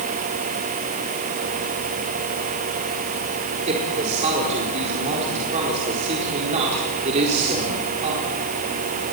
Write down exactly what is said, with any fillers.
If the solitude these mountains promise to seek me not, it is so.